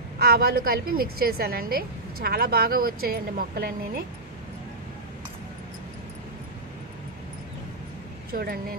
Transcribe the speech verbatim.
ఆవాలు కలిపి మిక్స్ చేశానండి. చాలా బాగా వచ్చాయండి మొక్కలన్నీ. చూడండి.